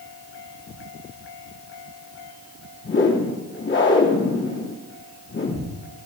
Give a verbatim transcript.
(no speech)